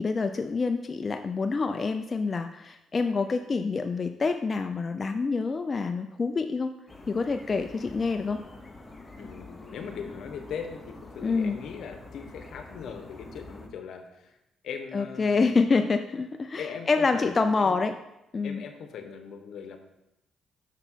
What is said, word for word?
Bây giờ tự nhiên chị lại muốn hỏi em xem là em có cái kỷ niệm về Tết nào mà nó đáng nhớ và nó thú vị không? Thì có thể kể cho chị nghe được không? Ừm, nếu mà để mà nói về Tết ấy, thì thực sự thì em Ừm. nghĩ là chị sẽ khá bất ngờ về cái chuyện, kiểu là, em, Ô ơ kê. em em Em không làm phải chị tò là em mò đấy. em Ừm. em không phải là một người làm